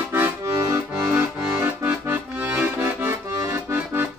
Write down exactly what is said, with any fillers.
(no speech)